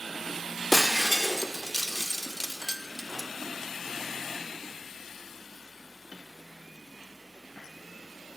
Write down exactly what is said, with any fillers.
(no speech)